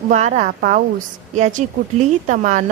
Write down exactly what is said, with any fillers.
वारा, पाऊस याची कुठलीही तमा